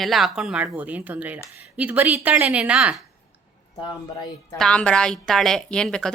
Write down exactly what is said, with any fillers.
ಎಲ್ಲ ಹಾಕೊಂಡು ಮಾಡ್ಬೋದು, ಏನು ತೊಂದರೆ ಇಲ್ಲ. ಇದು ಬರೀ ಹಿತ್ತಾಳೆನೇನಾ? ತಾಮ್ರ ತಾಮ್ರ ಹಿತ್ತಾಳೆ ಏನು ಬೇಕಾದ್ರೂ